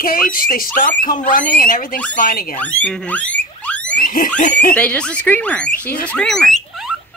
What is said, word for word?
cage, they stop, come running, and everything's fine again. Mm-hmm. They just a screamer. She's a screamer.